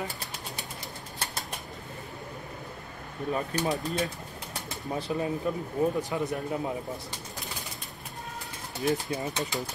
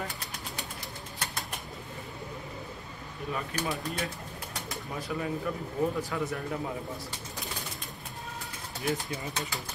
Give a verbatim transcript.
ये लाठी मादी है माशाल्लाह, इनका भी बहुत अच्छा रिजल्ट है हमारे पास। ये इसकी आँख का शौक